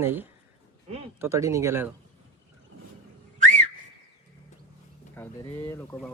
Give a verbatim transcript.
नाही तो तडी निघाला तो राहू दे रे लोक.